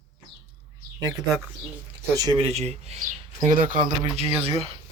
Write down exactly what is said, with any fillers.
Ne kadar taşıyabileceği, ne kadar kaldırabileceği yazıyor.